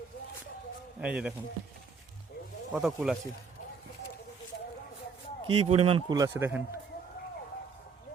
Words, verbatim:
এই যে দেখুন কত কুল আছে, কি পরিমাণ কুল আছে দেখেন।